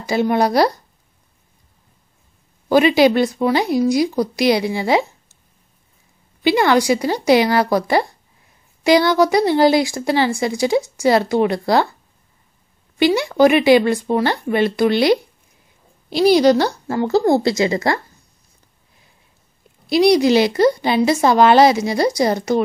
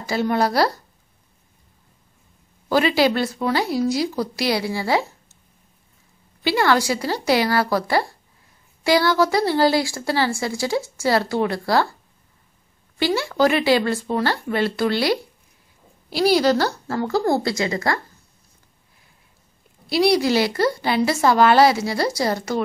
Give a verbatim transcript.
വറ്റൽമുളക്, ഒരു table spoon ഇഞ്ചി കുത്തി അരിഞ്ഞത്, പിന്നെ ആവശ്യത്തിന് തേങ്ങാക്കൊത്ത്. തേങ്ങാക്കൊത്ത് നിങ്ങളുടെ ഇഷ്ടത്തിനനുസരിച്ചിട്ട് ചേർത്ത് കൊടുക്കുക. പിന്നെ ഒരു ടേബിൾ സ്പൂണ് വെളുത്തുള്ളി. ഇനി ഇതൊന്ന് നമുക്ക് മൂപ്പിച്ചെടുക്കാം. ഇനി ഇതിലേക്ക് രണ്ട് സവാള അരിഞ്ഞത് ചേർത്ത്